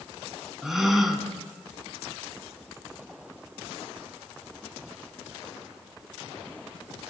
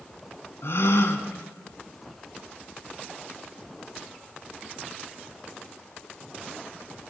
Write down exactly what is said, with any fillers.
(no speech)